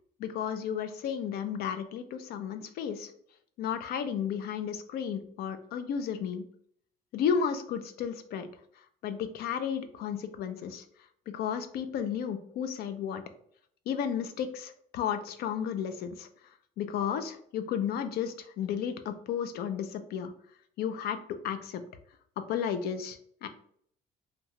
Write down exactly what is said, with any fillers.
because you were saying them directly to someone's face, not hiding behind a screen or a username. Rumors could still spread, but they carried consequences because people knew who said what. Even mistakes taught stronger lessons because you could not just delete a post or disappear. You had to accept, apologize,